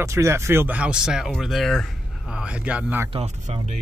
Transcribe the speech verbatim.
Through that field, the house sat over there, uh, had gotten knocked off the foundation.